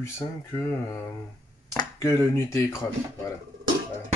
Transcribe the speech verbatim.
Plus simple que, euh, que le Nutella Croque. Voilà.